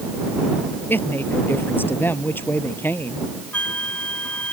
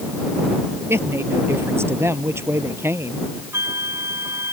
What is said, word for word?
It made no difference to them which way they came.